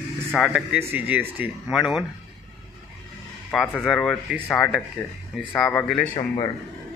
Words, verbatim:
सहा टक्के सी G S T, म्हणून पाच हजारवरती सहा टक्के म्हणजे सहा भागिले शंभर